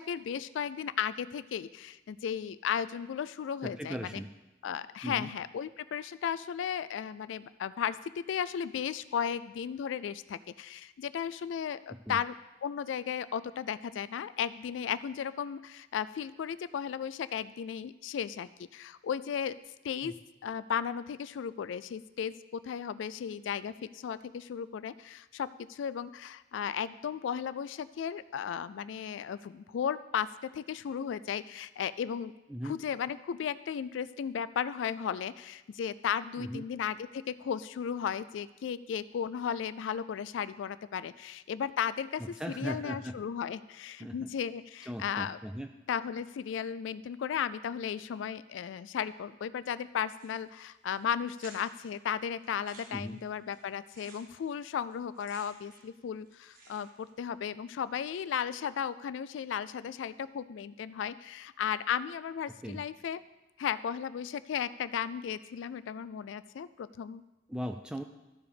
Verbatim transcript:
এর বেশ কয়েকদিন আগে থেকেই যেই আয়োজনগুলো শুরু একটা হয়ে যায় মানে প্রিপারেশন। আ হু, হ্যাঁ, হু। হ্যাঁ, ওই প্রিপারেশন টা আসলে অ্যা মানে আ ভার্সিটিতেই আসলে বেশ কয়েকদিন ধরে রেস থাকে। যেটা আসলে ওকে। তার অন্য জায়গায় অতটা দেখা যায় না। একদিনে এখন যেরকম আ ফিল করি যে পহেলা বৈশাখ একদিনেই শেষ আরকি। ওই যে স্টেজ হুম। আ বানানো থেকে শুরু করে, সেই স্টেজ কোথায় হবে, সেই জায়গা ফিক্স হওয়া থেকে শুরু করে সবকিছু এবং আ একদম পহেলা বৈশাখের আ মানে ভো ভোর পাঁচ টা থেকে শুরু হয়ে যায় অ্যা এবং হু, হু। খুঁজে মানে খুবই একটা ইন্টারেস্টিং ব্যাপার হয় হলে যে তার হু, দুই তিন হু। দিন আগে থেকে খোঁজ শুরু হয় যে কে, কে কোন হলে ভালো করে শাড়ি পরাতে পারে। এবার তাদের কাছে আচ্ছা। সিরিয়াল নেওয়া শুরু হয় যে আ চমৎকার! হ্যাঁ, হ্যাঁ। তাহলে সিরিয়াল মেইনটেইন করে আমি তাহলে এই সময় অ্যা শাড়ি পরব। এবার যাদের পার্সোনাল আ মানুষজন আছে তাদের একটা আলাদা হু, টাইম হু। দেওয়ার ব্যাপার আছে এবং ফুল সংগ্রহ করা অবভিয়াসলি ফুল আ পড়তে হবে এবং সবাই লাল সাদা ওখানেও সেই লাল সাদা শাড়িটা খুব মেইনটেইন হয়। আর আমি আমার ওকে। ভার্সিটি লাইফ এ হ্যাঁ, পহেলা বৈশাখে একটা গান গেয়েছিলাম এটা আমার মনে আছে। প্রথম ওয়াও! চম